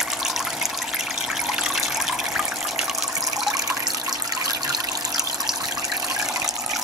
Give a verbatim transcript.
(no speech)